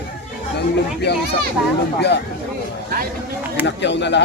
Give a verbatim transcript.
ng lumpiang sa lumpia. Pinakyaw na lahat.